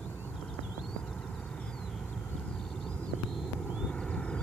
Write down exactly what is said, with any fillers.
(no speech)